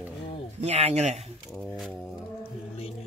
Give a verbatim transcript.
nhai như này.